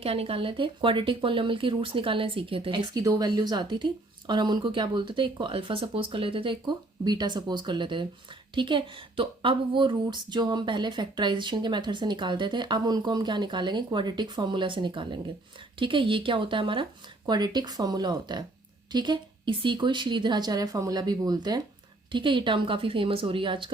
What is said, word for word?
क्या निकालने थे, क्वाड्रेटिक पॉलिनोमियल की रूट्स निकालने सीखे थे, जिसकी दो वैल्यूज आती थी और हम उनको क्या बोलते थे, एक को अल्फा सपोज कर लेते थे, एक को बीटा सपोज कर लेते थे। ठीक है, तो अब वो रूट्स जो हम पहले फैक्टराइजेशन के मेथड से निकालते थे, अब उनको हम क्या निकालेंगे, क्वाड्रेटिक फॉर्मूला से निकालेंगे। ठीक है, ये क्या होता है, हमारा क्वाड्रेटिक फॉर्मूला होता है। ठीक है, इसी को श्रीधराचार्य फॉर्मूला भी बोलते हैं। ठीक है, ये टर्म काफ़ी फेमस हो रही है आजकल।